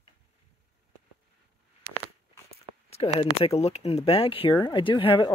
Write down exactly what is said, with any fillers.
Let's go ahead and take a look in the bag here. I do have it